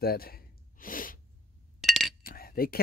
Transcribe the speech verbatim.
that they kept